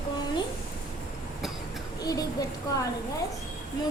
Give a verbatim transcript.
ఇడికి పెట్టుకోవాలి గైస్.